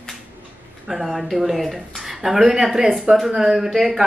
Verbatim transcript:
അടിപൊളിയായിട്ട്. നമ്മൾ പിന്നെ അത്ര എക്സ്പെർട്ട് ഒന്നും മറ്റേ